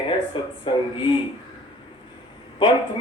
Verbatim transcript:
है सत्संगी। पंथ